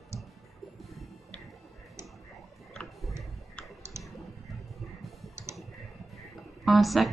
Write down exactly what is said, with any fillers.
En sec